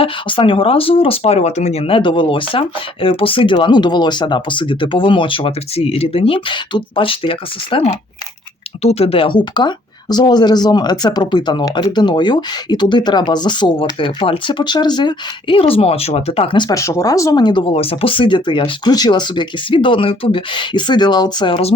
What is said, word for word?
Останнього разу розпарювати мені не довелося. Посиділа, ну довелося, да, посидіти, повимочувати в цій рідині. Тут, бачите, яка система. Тут іде губка з розрізом, це пропитано рідиною, і туди треба засовувати пальці по черзі і розмочувати. Так, не з першого разу мені довелося посидіти, я включила собі якесь відео на ютубі і сиділа оце розмочувати.